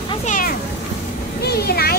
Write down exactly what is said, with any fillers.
阿贤，你来。